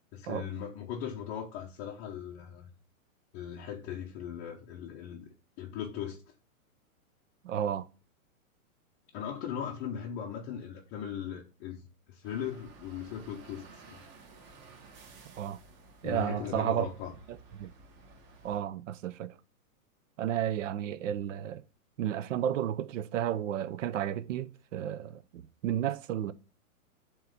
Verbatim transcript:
بس اه. ما ما كنتش متوقع الصراحة ال- الحتة دي في ال ال ال البلوت تويست. اه. انا اكتر نوع افلام بحبه عامة الافلام ال- الثريلر واللي فيها بلوت تويست، اه. يا انا النهايات اللي غير بصراحة برضه متوقعة. اه نفس الفكرة. انا يعني ال... من الافلام برضه اللي كنت شفتها و... وكانت عجبتني في... من نفس